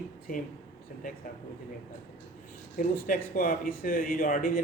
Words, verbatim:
Same syntax आपको मुझे देखना था। फिर उस टेक्स्ट को आप इस ये जो आर डी